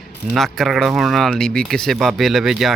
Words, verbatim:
ਨੱਕ ਰਗੜ ਹੋਣ ਨਾਲ ਨਹੀਂ ਵੀ ਕਿਸੇ ਬਾਬੇ ਲਵੇ ਜਾ